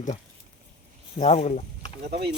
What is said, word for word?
ஞாபகம் இல்லை.